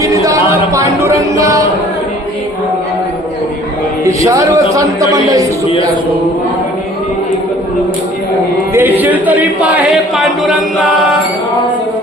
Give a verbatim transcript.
पांडुरंगा सर्व संत मंडळी सुखी असो. देशील तरी पाहे पांडुरंगा.